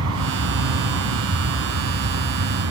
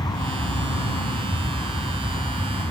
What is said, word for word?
(no speech)